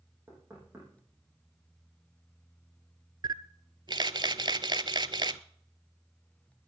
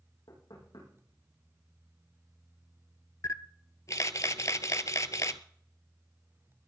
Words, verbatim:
(no speech)